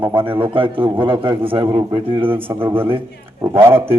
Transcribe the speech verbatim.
ಮಾನ್ಯ ಲೋಕಾಯುಕ್ತ ಉಪಲೋಕಾಯುಕ್ತ ಸಾಹೇಬರು ಭೇಟಿ ನೀಡಿದ ಸಂದರ್ಭದಲ್ಲಿ ಭಾಳ